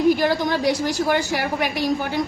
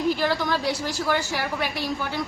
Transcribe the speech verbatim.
ভিডিওটা তোমরা বেশি বেশি করে শেয়ার করবে। একটা ইম্পর্টেন্ট